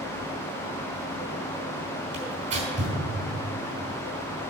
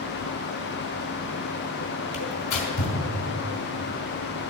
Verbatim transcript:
(no speech)